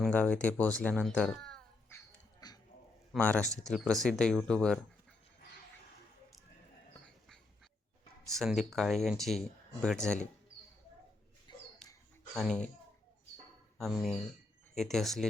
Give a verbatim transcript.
गाव येथे पोहोचल्यानंतर महाराष्ट्रातील प्रसिद्ध यूट्यूबर संदीप काळे यांची भेट झाली आणि आम्ही येथे असलेली